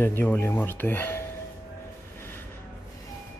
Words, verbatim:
Делали эм эр тэ.